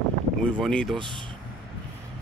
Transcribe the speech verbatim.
muy bonitos.